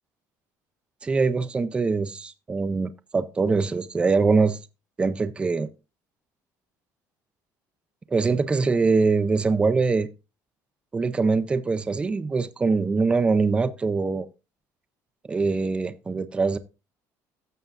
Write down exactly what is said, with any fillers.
Sí, hay bastantes um, factores. Este, hay algunas gente que pues siente que se desenvuelve públicamente pues así, pues con un anonimato eh, detrás de...